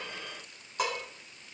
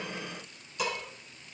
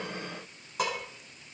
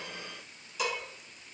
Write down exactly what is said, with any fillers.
(no speech)